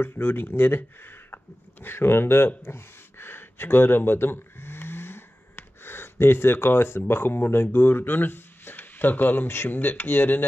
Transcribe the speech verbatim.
loadingleri şu anda çıkaramadım. Neyse kalsın. Bakın buradan gördünüz. Takalım şimdi yerine.